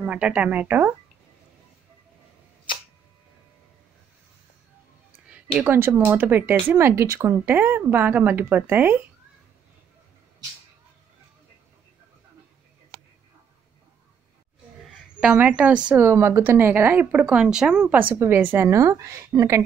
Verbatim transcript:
అన్నమాట టమాటో. ఇవి కొంచెం మూత పెట్టేసి మగ్గించుకుంటే బాగా మగ్గిపోతాయి. టొమాటోస్ మగ్గుతున్నాయి కదా, ఇప్పుడు కొంచెం పసుపు వేసాను ఎందుకంటే